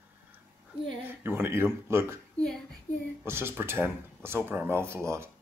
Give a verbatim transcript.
Yeah. You want to eat them? Look. Yeah, yeah. Let's just pretend. Let's open our mouth a lot.